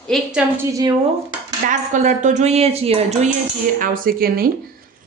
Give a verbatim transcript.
એક ચમચી જેવો ડાર્ક કલર તો જોઈએ છીએ જોઈએ છીએ આવશે કે નહીં.